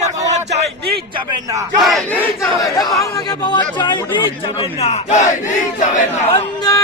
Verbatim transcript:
পাওয়া যায়নি যাবে না যায়নি যাবে না বাংলাকে পাওয়া যায়নি যাবে না যায়নি যাবে না